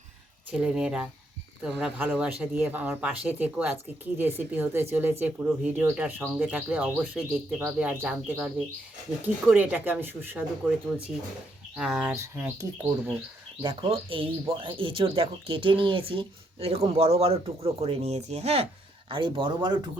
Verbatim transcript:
ছেলেমেয়েরা, তোমরা ভালোবাসা দিয়ে আমার পাশে থেকো। আজকে কি রেসিপি হতে চলেছে পুরো ভিডিওটার সঙ্গে থাকলে অবশ্যই দেখতে পাবে আর জানতে পারবে যে কী করে এটাকে আমি সুস্বাদু করে তুলছি আর কি করব। দেখো এই এঁচোড় দেখো কেটে নিয়েছি, এরকম বড় বড় টুকরো করে নিয়েছি। হ্যাঁ, আর এই বড় বড় টুকরো